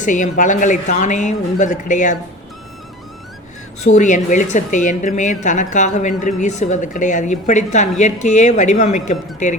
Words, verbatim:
செய்யும் பழங்களை தானே உண்பது கிடையாது. சூரியன் வெளிச்சத்தை என்றுமே தனக்காக வென்று வீசுவது கிடையாது. இப்படித்தான் இயற்கையே வடிவமைக்கப்பட்டிருக்கிறது.